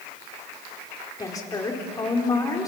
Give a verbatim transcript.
That's Earth-owned Mars.